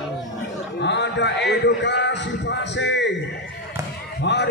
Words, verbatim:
Ada edukasi fase.